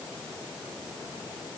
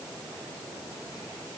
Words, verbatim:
(no speech)